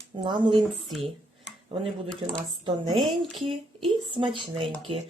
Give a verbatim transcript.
на млинці. Вони будуть у нас тоненькі і смачненькі.